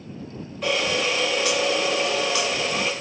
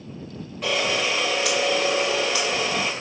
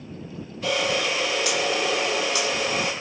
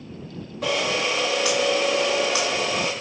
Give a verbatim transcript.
(no speech)